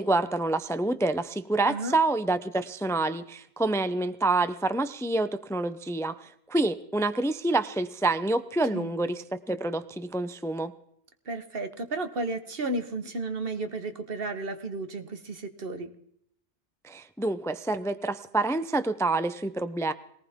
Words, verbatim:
riguardano la salute, la Ah-ah. sicurezza o i dati personali, come alimentari, farmacie o tecnologia. Qui una crisi lascia il segno più a Sì. lungo rispetto ai prodotti di consumo. Perfetto, però quali azioni funzionano meglio per recuperare la fiducia in questi settori? Dunque, serve trasparenza totale sui problemi